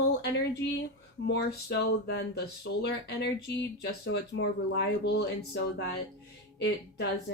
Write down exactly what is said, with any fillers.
energy more so than the solar energy, just so it's more reliable and so that it doesn't